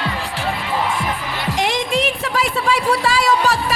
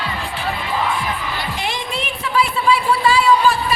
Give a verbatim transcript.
eighteen, sabay-sabay po tayo. Pag